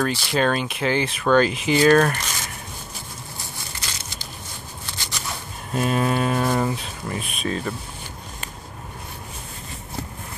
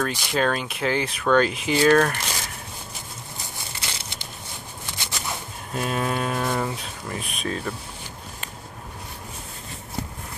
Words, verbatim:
carrying case right here. And let me see the